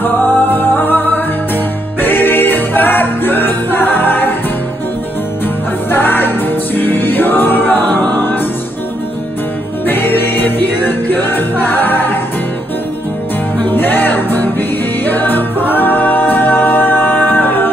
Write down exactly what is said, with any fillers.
heart. Baby, if I could fly, I'd fly to your arms. Baby, if you could fly, we'll never be apart.